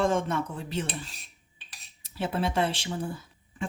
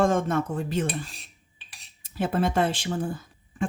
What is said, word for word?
Але однаково біле. Я пам'ятаю, що ми на